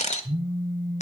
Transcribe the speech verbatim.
(no speech)